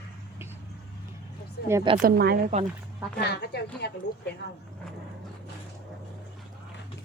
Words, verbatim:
เดี๋ยวไปเอาต้นไม้ไว้ก่อนปักหน้าก็จะเฮียไปลุกไปเอา